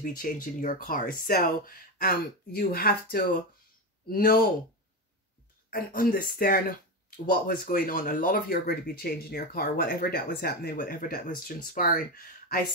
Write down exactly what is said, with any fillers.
be changing your car. So um, you have to know and understand what was going on. A lot of you are going to be changing your car, whatever that was happening, whatever that was transpiring. I